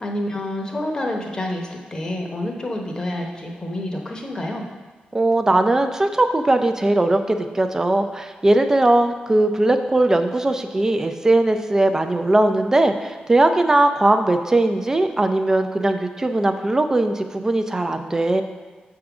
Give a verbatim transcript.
아니면 서로 다른 주장이 있을 때 어느 쪽을 믿어야 할지 고민이 더 크신가요? 어, 나는 출처 구별이 제일 어렵게 느껴져. 예를 들어, 그 블랙홀 연구 소식이 에스엔에스에 많이 올라오는데, 대학이나 과학 매체인지 아니면 그냥 유튜브나 블로그인지 구분이 잘 안 돼.